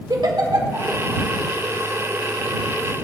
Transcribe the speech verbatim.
(no speech)